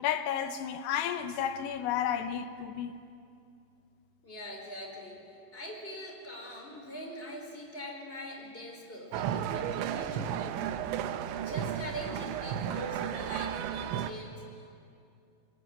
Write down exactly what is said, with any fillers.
That tells me I am exactly where I need to be. Yeah, exactly. I feel calm when I sit at my desk without checking each file, just arranging papers or aligning entries.